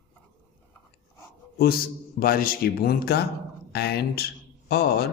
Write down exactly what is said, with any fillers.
उस बारिश की बूंद का, एंड और